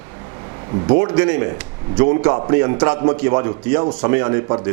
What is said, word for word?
vote देने में जो उनका अपनी अंतरात्मा की आवाज़ होती है वो समय आने पर